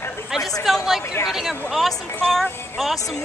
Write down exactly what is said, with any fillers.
I just felt like you're getting an awesome car, awesome